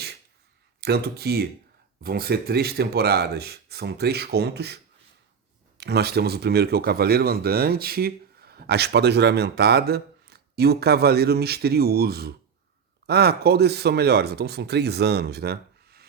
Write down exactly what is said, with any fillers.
Tanto que vão ser três temporadas, são três contos. Nós temos o primeiro, que é o Cavaleiro Andante, a Espada Juramentada e o Cavaleiro Misterioso. Ah, qual desses são melhores? Então são três anos, né?